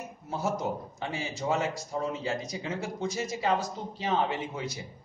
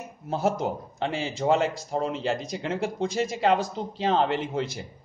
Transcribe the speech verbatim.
મહત્વ અને જોવાલાયક સ્થળોની યાદી છે. ઘણી વખત પૂછે છે કે આ વસ્તુ ક્યાં આવેલી હોય છે,